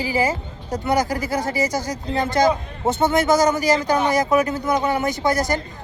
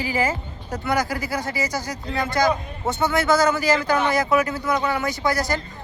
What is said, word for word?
दिलेली आहे. तर तुम्हाला खरेदी करण्यासाठी यायचं असेल तुम्ही आमच्या उस्मानाबाद बाजारामध्ये या मित्रांनो. या क्वालिटी मी तुम्हाला कोणाला म्हैशी पाहिजे असेल